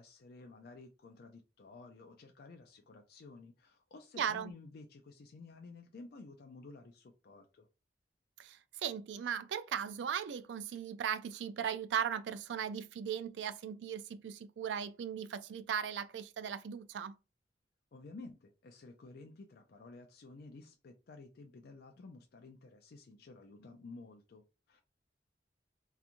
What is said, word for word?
essere magari contraddittorio o cercare rassicurazioni. Osservare Chiaro. invece questi segnali nel tempo aiuta a modulare il supporto. Senti, ma per caso hai dei consigli pratici per aiutare una persona diffidente a sentirsi più sicura e quindi facilitare la crescita della fiducia? Ovviamente, essere coerenti tra parole e azioni e rispettare i tempi dell'altro, mostrare interesse sincero aiuta molto.